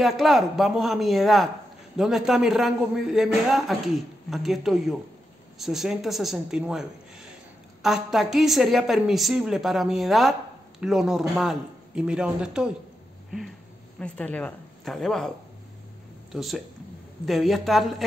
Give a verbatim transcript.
Claro, vamos a mi edad. ¿Dónde está mi rango de mi edad? Aquí, aquí estoy yo, sesenta, sesenta y nueve. Hasta aquí sería permisible para mi edad lo normal. Y mira dónde estoy. Está elevado. Está elevado. Entonces, debía estar